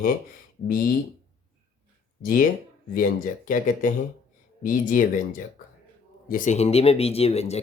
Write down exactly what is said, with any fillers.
हैं बीजीय व्यंजक। क्या कहते हैं? बीजीय व्यंजक। जैसे हिंदी में बीजीय व्यंजक